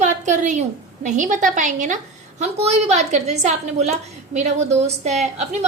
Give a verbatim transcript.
बात कर रही हूँ, नहीं बता पाएंगे ना। हम कोई भी बात करते हैं, जैसे आपने बोला मेरा वो दोस्त है, अपनी